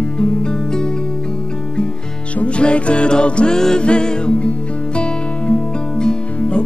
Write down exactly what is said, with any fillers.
Soms lijkt het al te veel.